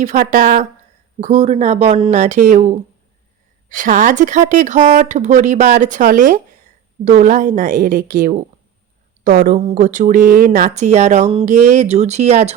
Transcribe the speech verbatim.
ফাটা ঘূর্ণা বন্যা ঢেউ, সাজঘাটে ঘট ভরিবার ছলে দোলায় না এরে কেউ। তরঙ্গ চূড়ে নাচিয়া রঙ্গে জুঝিয়া